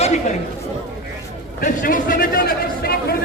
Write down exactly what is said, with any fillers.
करेंगे शिवसेनेच्या नगरसेवक